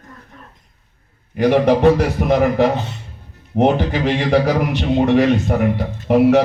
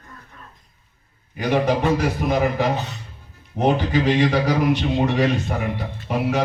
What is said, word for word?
ఏదో డబ్బులు తెస్తున్నారంట, ఓటుకి వెయ్యి దగ్గర నుంచి మూడు వేలు ఇస్తారంట. బంగారు